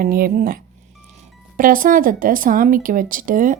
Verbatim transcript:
பண்ணியிருந்தேன். பிரசாதத்தை சாமிக்கு வச்சுட்டு